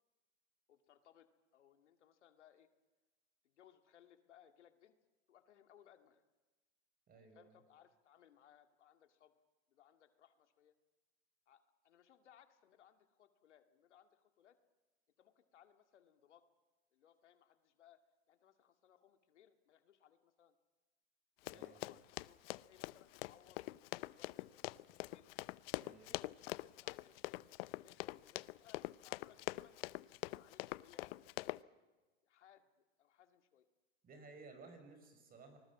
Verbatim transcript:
وبترتبط، او ان انت مثلا بقى ايه تتجوز وتخلف بقى يجي لك بنت، تبقى فاهم قوي بقى دماغك. ايوه فاهم، تبقى عارف تتعامل معاها، تبقى عندك صبر، بيبقى عندك رحمه شويه. انا بشوف ده عكس لما يبقى عندك اخوات ولاد. لما يبقى عندك اخوات ولاد انت ممكن تتعلم مثلا الانضباط، اللي هو فاهم ما حدش بقى يعني انت مثلا خاصه لو اخوهم الكبير ما ياخدوش عليك مثلا ايه مثلا تعوض حاد او حازم شويه. دي حقيقة الواحد نفسه الصراحة